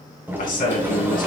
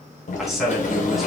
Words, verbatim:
I said it, it was